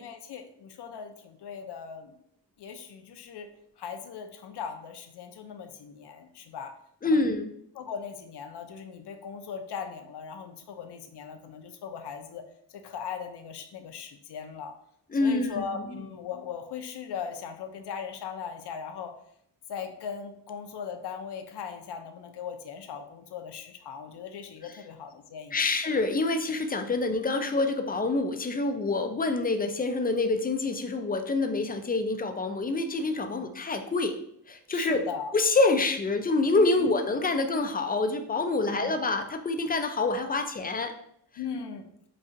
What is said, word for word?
对，切你说的挺对的。也许就是孩子成长的时间就那么几年，是吧？可能嗯。错过那几年了，就是你被工作占领了，然后你错过那几年了，可能就错过孩子最可爱的那个时那个时间了。所以说，嗯。嗯，我我会试着想说跟家人商量一下，然后再跟工作的单位看一下，能不能给我减少工作的时长，我觉得这是一个特别好的建议。是，因为其实讲真的，您刚说这个保姆，其实我问那个先生的那个经济，其实我真的没想建议您找保姆，因为这边找保姆太贵，就是是的。不现实。就明明我能干得更好，就保姆来了嗯。吧，她不一定干得好，我还花钱。嗯。